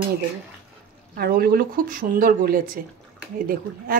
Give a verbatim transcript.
নিয়ে দেবো। আর রোলগুলো খুব সুন্দর গলেছে, এই দেখুন